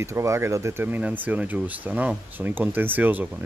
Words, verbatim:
di trovare la determinazione giusta, no? Sono in contenzioso con il